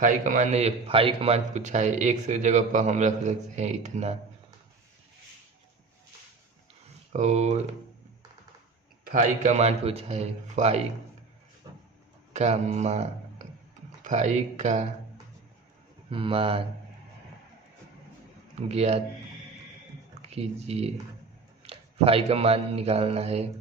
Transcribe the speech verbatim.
Phi का मान नहीं, फाई का मान पूछा है, एक से जगह पर हम रख सकते हैं इतना, और फाई का मान पूछा है, फाई का मान फाई का मान ज्ञात कीजिए। फाई का मान निकालना है।